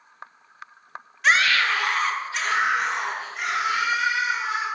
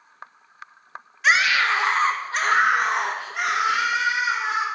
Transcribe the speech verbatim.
(no speech)